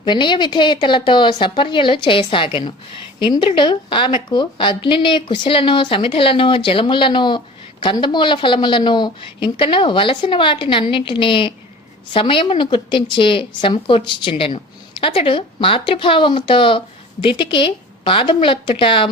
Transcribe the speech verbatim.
వినయ విధేయతలతో సపర్యలు చేయసాగెను. ఇంద్రుడు ఆమెకు అగ్నిని, కుశలను, సమిధలను, జలములను, కందమూల ఫలములను, ఇంకనూ వలసిన వాటినన్నింటినీ సమయమును గుర్తించి సమకూర్చుచుండెను. అతడు మాతృభావముతో దితికి పాదములొత్తుట